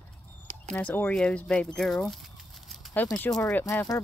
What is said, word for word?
And that's Oreo's baby girl. Hoping she'll hurry up and have her